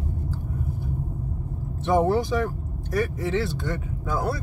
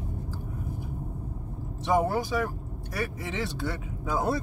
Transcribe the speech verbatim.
So I will say, it, it is good. Now, the only